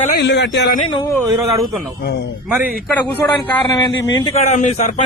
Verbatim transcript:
ఇల్లు కట్టేయాలని నువ్వు ఈరోజు అడుగుతున్నావు. మరి ఇక్కడ కూర్చోడానికి కారణం ఏంది? మీ ఇంటికాడ మీ సర్పంచ్